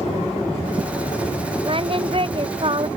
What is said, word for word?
London Bridge is called